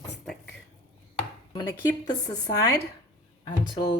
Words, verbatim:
stick. I'm going to keep this aside until